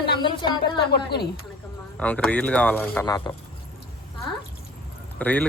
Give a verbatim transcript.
ఆమెకు రీల్ కావాలంట నాతో రీల్